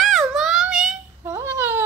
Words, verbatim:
Mommy!